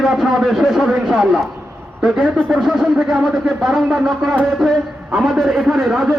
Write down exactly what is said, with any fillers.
ব্যবসা আমাদের শেষ হবে ইনশাআল্লাহ। তো যেহেতু প্রশাসন থেকে আমাদেরকে বারংবার নক করা হয়েছে, আমাদের এখানে রাজু